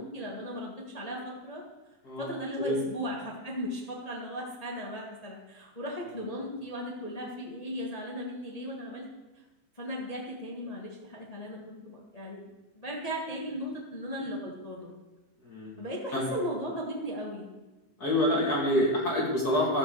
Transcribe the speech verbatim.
ممكن لو أنا ما رديتش عليها فترة، الفترة ده آه، اللي هو تمام. أسبوع حرفيًا مش فترة اللي هو سنة مثلًا، وراحت لمامتي وقعدت تقول لها: "في إيه، هي زعلانة مني ليه وأنا عملت" فأنا رجعت تاني معلش حقِّك عليّا أنا كنت ب يعني بارجع تاني لنقطة إن أنا اللي غلطانة، إمم، فبقيت باحس فاهمِك. الموضوع ضاغطني أوي. أيوه، لأ يعني حقِّك بصراحة